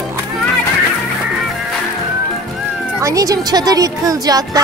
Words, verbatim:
Anneciğim çadır yıkılacak.